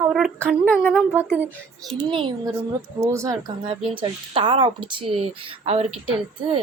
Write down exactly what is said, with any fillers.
அவரோட கண் அங்கே தான் பார்க்குது. என்ன இவங்க ரொம்ப க்ளோஸாக இருக்காங்க அப்படின்னு சொல்லிட்டு தாராவை பிடிச்சி அவர்கிட்ட எடுத்து